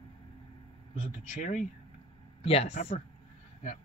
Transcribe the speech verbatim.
Was it the cherry? Yes. Pepper? Yeah.